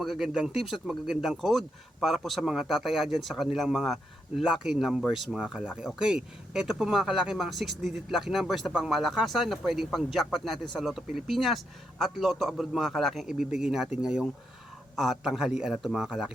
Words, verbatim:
magagandang tips at magagandang code para po sa mga tataya dyan sa kanilang mga lucky numbers mga kalaki. Okay, ito po mga kalaki, mga six digit lucky numbers na pang malakasan na pwedeng pang jackpot natin sa Lotto Pilipinas at Lotto Abroad mga kalaki ang ibibigay natin ngayong uh, tanghalian na ito mga kalaki.